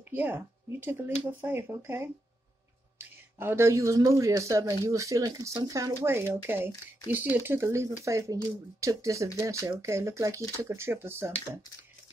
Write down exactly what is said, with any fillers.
Yeah, you took a leap of faith, okay? Although you was moody or something, you was feeling some kind of way, okay? You still took a leap of faith and you took this adventure, okay? Looked like you took a trip or something.